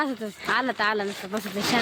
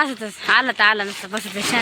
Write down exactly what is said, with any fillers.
असं आलं तर आलं नसतं बस